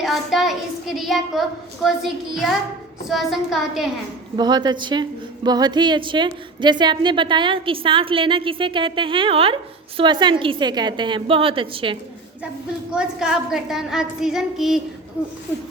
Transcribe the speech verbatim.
अतः इस क्रिया को कोशिकीय श्वसन कहते हैं। बहुत अच्छे, बहुत ही अच्छे। जैसे आपने बताया कि सांस लेना किसे कहते हैं और श्वसन किसे कहते हैं। बहुत अच्छे। जब ग्लूकोज का अपघटन ऑक्सीजन की